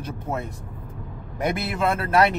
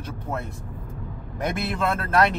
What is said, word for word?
points, maybe even under ninety